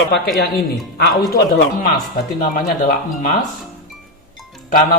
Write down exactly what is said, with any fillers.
pakai yang ini. A U itu adalah emas, berarti namanya adalah emas karena